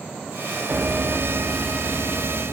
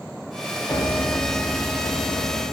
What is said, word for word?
(no speech)